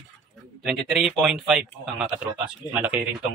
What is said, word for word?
twenty-three point five ang mga katropa. Malaki rin tong